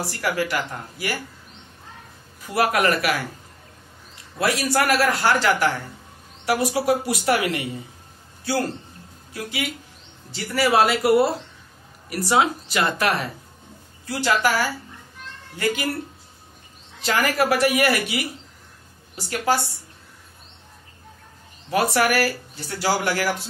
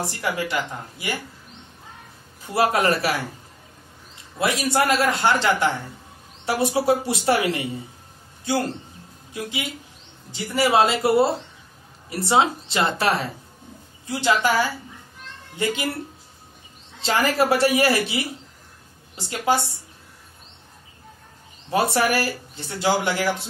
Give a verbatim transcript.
मौसी का बेटा था, ये फुआ का लड़का है। वही इंसान अगर हार जाता है तब उसको कोई पूछता भी नहीं है। क्यों? क्योंकि जीतने वाले को वो इंसान चाहता है। क्यों चाहता है? लेकिन चाहने का वजह यह है कि उसके पास बहुत सारे, जैसे जॉब लगेगा तो